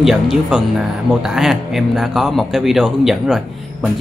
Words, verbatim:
Hướng dẫn dưới phần à, mô tả ha, em đã có một cái video hướng dẫn rồi. Mình